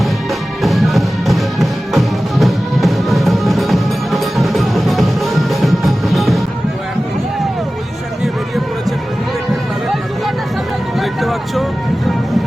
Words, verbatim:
দেখতে পাচ্ছ